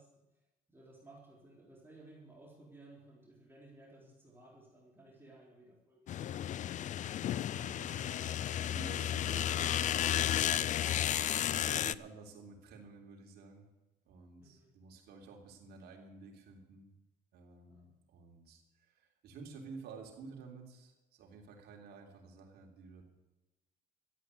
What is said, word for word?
Das macht schon Sinn. Das werde ich auf jeden Fall mal ausprobieren und wenn ich merke, dass es zu hart ist, dann kann ich dir ja einmal wieder folgen. Anders so mit Trennungen, würde ich sagen. Und du musst, glaube ich, auch ein bisschen deinen eigenen Weg finden. Und ich wünsche dir auf jeden Fall alles Gute damit. Es ist auf jeden Fall keine einfache Sache, die du